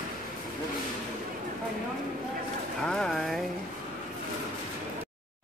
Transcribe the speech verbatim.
Hi.